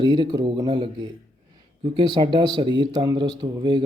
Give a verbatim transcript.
ਸਰੀਰਕ ਰੋਗ ਨਾ ਲੱਗੇ, ਕਿਉਂਕਿ ਸਾਡਾ ਸਰੀਰ ਤੰਦਰੁਸਤ ਹੋਵੇਗਾ